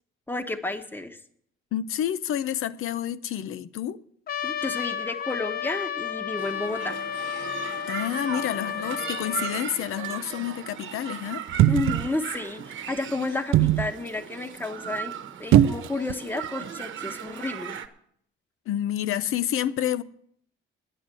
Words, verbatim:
¿O de qué país eres? Sí, soy de Santiago de Chile. ¿Y tú? ¿Sí? Yo soy de Colombia y vivo en Bogotá. Ah, mira, las dos, qué coincidencia, las dos somos de capitales, ¿ah? Mm, sí, allá como es la capital, mira que me causa eh, como curiosidad porque aquí es horrible. Mira, sí, siempre